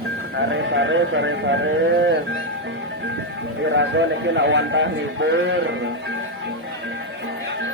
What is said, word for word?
Sare sare sare sare. Irago niki nak wantah libur.